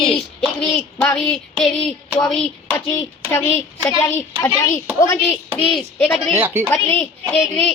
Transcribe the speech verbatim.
એકવીસ બાવીસ ત્રેવીસ ચોવીસ પચીસ છવ્વીસ સત્યાવીસ અઠ્યાવીસ ઓગણત્રીસ વીસ એકત્રીસ બત્રીસ તેત્રીસ